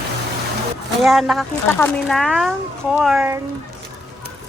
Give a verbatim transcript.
Ayan, nakakita kami ng corn.